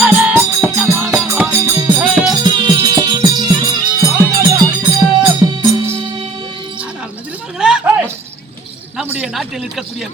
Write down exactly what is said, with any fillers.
நம்முடைய நாட்டில் இருக்கக்கூடிய